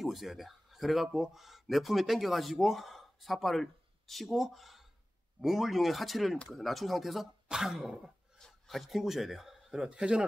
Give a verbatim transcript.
끼고 있어야 돼. 그래갖고 내 품에 당겨가지고 삿발을 치고 몸을 이용해 하체를 낮춘 상태에서 팡 같이 튕구셔야 돼요. 그러면 회전을